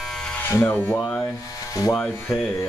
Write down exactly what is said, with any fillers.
You know, why, why pay